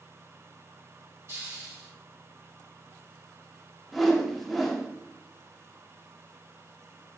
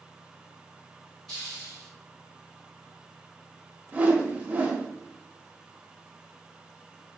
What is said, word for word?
(no speech)